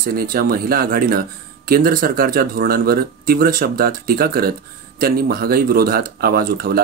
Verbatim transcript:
सेनेच्या महिला आघाडीनं केंद्र सरकारच्या धोरणांवर तीव्र शब्दात टीका करत त्यांनी महागाई विरोधात आवाज उठवला।